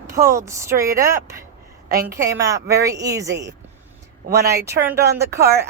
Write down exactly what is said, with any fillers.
pulled straight up and came out very easy. When I turned on the car